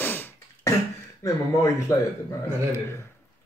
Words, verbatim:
Need ma maagis laiad ei pane.